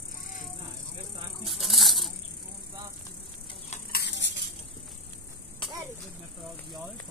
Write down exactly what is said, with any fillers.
Vedi?